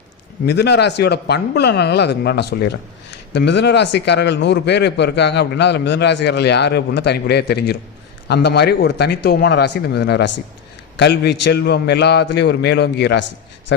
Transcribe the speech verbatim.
மிதுன ராசியோட பண்புலனால அதுக்கு முன்னாடி நான் சொல்லிடுறேன். இந்த மிதுன ராசிக்காரர்கள் நூறு பேர் இப்போ இருக்காங்க அப்படின்னா அதில் மிதுன ராசிக்காரர்கள் யார் அப்படின்னு தனிப்படையாக தெரிஞ்சிடும். அந்த மாதிரி ஒரு தனித்துவமான ராசி இந்த மிதுன ராசி. கல்வி, செல்வம் எல்லாத்துலேயும் ஒரு மேலோங்கிய ராசி.